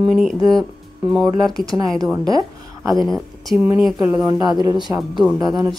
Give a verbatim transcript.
ചിമ്മിണി ഇത് modular kitchen ആയതുകൊണ്ട് അതിന് ചിമ്മിണിയൊക്കെ ഉള്ളതുകൊണ്ട് അതിലൊരു ശബ്ദമുണ്ട്. അതാണ്